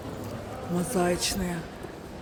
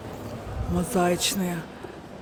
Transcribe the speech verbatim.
мозаичные